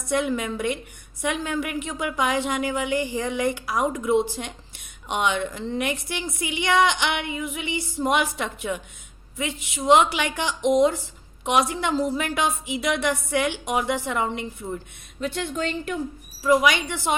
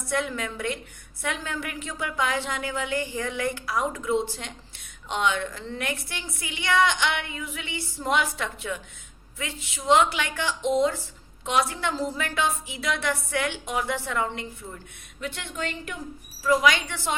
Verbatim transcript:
Cell membrane. Cell membrane के ऊपर पाए जाने वाले हेयर लाइक आउटग्रोथ्स हैं। और next thing, cilia are usually small structure which work like a ores, causing the movement of either the cell or the surrounding fluid, which is going to provide the sort